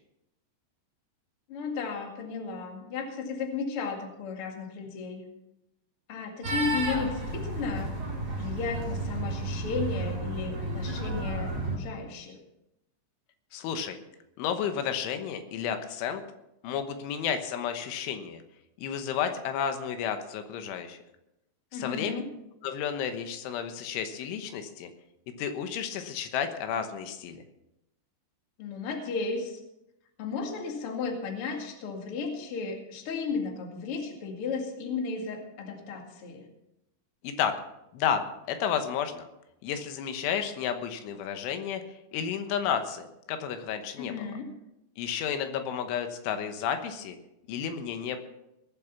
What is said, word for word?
Ну да, поняла. Я, кстати, замечала такое у разных людей. А такие изменения действительно влияют на самоощущение или отношение окружающих? Слушай, новые выражения или акцент могут менять самоощущение и вызывать разную реакцию окружающих. Со временем Мгм. обновленная речь становится частью личности, и ты учишься сочетать разные стили. Ну, надеюсь. А можно ли самой понять, что в речи, что именно как бы в речи появилось именно из-за адаптации? Итак, да, это возможно, если замечаешь необычные выражения или интонации, которых раньше не было. Мгм. Еще иногда помогают старые записи или мнения